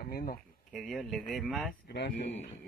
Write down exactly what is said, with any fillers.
Amén. Que Dios le dé más. Gracias. Y,